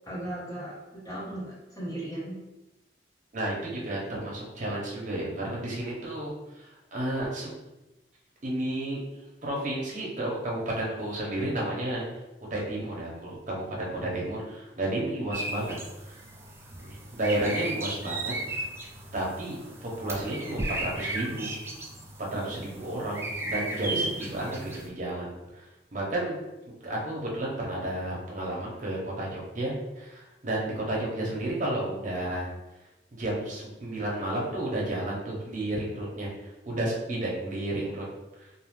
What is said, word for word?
Agak-agak down nggak sendirian? Nah, itu juga termasuk challenge juga ya, karena di sini tuh, eee, seb ini provinsi ke kabupatenku sendiri namanya Kutai Timur ya, ku Kabupaten Kutai Timur, dan ini luas banget. Daerahnya luas banget, tapi populasinya cuma empat ratus ribu, empat ratus ribu orang, dan jadi sepi banget gitu di jalan. Bahkan aku kebetulan pernah ada pengalaman ke kota Jogja, dan di kota Jogja sendiri kalau udah jam sembilan malam tuh udah jalan tuh di ring road-nya, udah sepi deh di ring road.